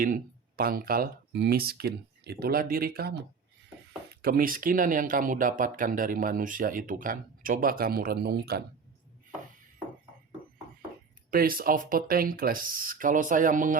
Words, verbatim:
pangkal miskin. Itulah diri kamu. Kemiskinan yang kamu dapatkan dari manusia itu kan, coba kamu renungkan. Page of Pentacles, kalau saya mengalami